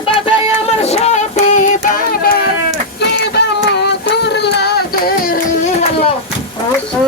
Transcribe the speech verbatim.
বাজাই আমার সাথে বাবা কি বা মধুর লাগে রে আল্লাহ